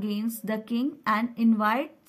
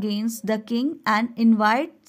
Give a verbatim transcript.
against the king and invites